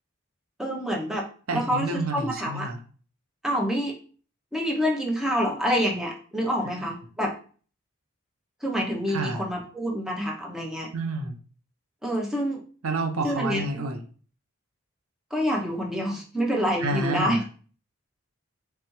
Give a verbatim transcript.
เออ เหมือนแบบ แปแล้วเขลกาก็จนิดหนึะ่ง อชะไอบมาถรอย่างงี้ใช่ามว่า ไหมครับ? "อ้าว ไม่ ไม่มีเพื่อนกินข้าวเหรอ?" อะไรอย่างเงี้ย นึกออกไหมคะ? แบบ คือหมายถึงมี ครมีับ คนมาพูด มาถาม อะไรเงี้ย อืม เออ ซึ่ง แล้วเราบอกเขซึ่งาอันเวน่า้ย ก็ ยังไงเอ่ย? ก็อยากอยู่คนเดียว ไม่เป็นไร ออยู่ได้ า